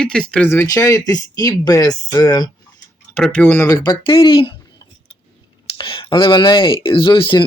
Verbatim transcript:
призвичаєтесь і без пропіонових бактерій, але вона зовсім